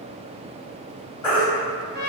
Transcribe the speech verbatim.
(no speech)